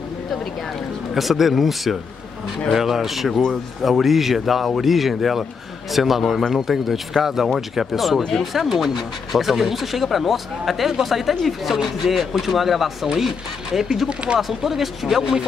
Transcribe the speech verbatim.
Muito obrigada. Essa denúncia, ela chegou, a origem, da origem dela sendo anônima, mas não tem que identificar de onde que é a pessoa? Não, a denúncia é anônima. Totalmente. Essa denúncia chega para nós, até gostaria até de, se alguém quiser continuar a gravação aí, é, pedir para a população, toda vez que tiver alguma informação,